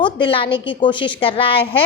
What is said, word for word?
दिलाने की कोशिश कर रहा है।